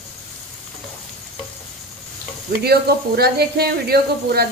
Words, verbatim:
video को पूरा देखें, वीडियो को पूरा